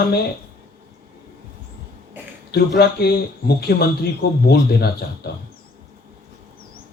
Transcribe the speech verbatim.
मैं त्रिपुरा के मुख्यमंत्री को बोल देना चाहता हूं